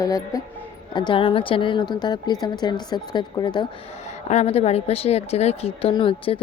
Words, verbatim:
ভালো লাগবে। আর যারা আমার চ্যানেলে নতুন তারা প্লিজ আমার চ্যানেলটি সাবস্ক্রাইব করে দাও। আর আমাদের বাড়ির পাশে এক জায়গায় কীর্তন হচ্ছে।